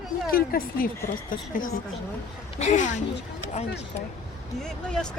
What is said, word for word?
Ну, кілька слів просто скажіть. Анечка, Анечка. Ну, я скажу.